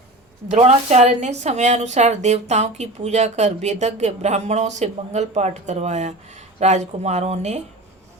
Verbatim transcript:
द्रोणाचार्य ने समयानुसार देवताओं की पूजा कर वेदज्ञ ब्राह्मणों से मंगल पाठ करवाया। राजकुमारों ने